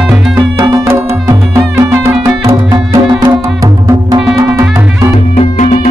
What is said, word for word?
(no speech)